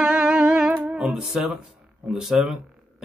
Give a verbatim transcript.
on the seventh, on the seventh,